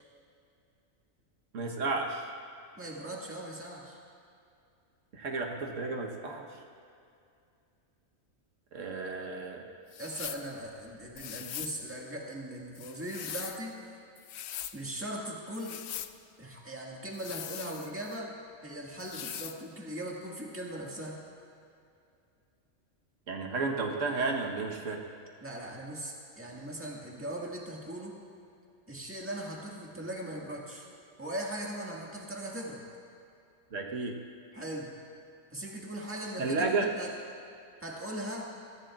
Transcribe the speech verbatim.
ما يسقعش. ما يبردش، اه ما يسقعش. الحاجة اللي حطيتها في التلاجة ما يسقعش. آه... اصلا انا بص، الفوازير بتاعتي مش شرط تكون يعني الكلمة اللي هتقولها والإجابة هي الحل بالظبط، ممكن الإجابة تكون في الكلمة نفسها. يعني حاجة أنت قلتها يعني ولا إيه؟ مش فاهم. لا لا أنا بص، يعني مثلا الجواب اللي أنت هتقوله الشيء اللي أنا حطيته في التلاجة ما يبردش، هو أي حاجة طبعا هنحطها في التلاجة هتبرد. ده أكيد. حلو، بس يمكن تكون حاجة من الحاجات اللي أنت هتقولها